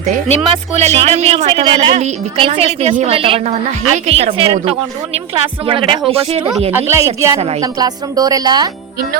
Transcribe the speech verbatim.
ನಿಮ್ಮ ಸ್ಕೂಲಲ್ಲಿ ವಿಕಲಾಂಗ ಸ್ನೇಹಿ ವಾತಾವರಣವನ್ನ ಹೇಗೆ ತರಬಹುದು? ನಿಮ್ ಕ್ಲಾಸ್ ರೂಮ್ ಒಳಗಡೆ ಹೋಗೋಷ್ಟು ಅಗಲ ಇದೆಯಾ? ನಮ್ಮ ಕ್ಲಾಸ್ ರೂಮ್ ಡೋರ್ ಎಲ್ಲ ಇನ್ನು